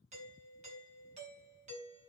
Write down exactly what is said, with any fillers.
(no speech)